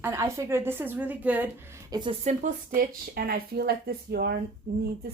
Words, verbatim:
And I figured this is really good. It's a simple stitch, and I feel like this yarn needs a